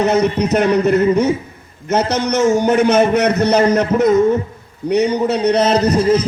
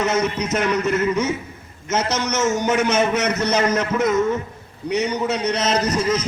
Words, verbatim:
తీర్చడం జరిగింది. గతంలో ఉమ్మడి మహబూబ్నగర్ జిల్లా ఉన్నప్పుడు మేము కూడా నిరాహార దీక్ష చేసి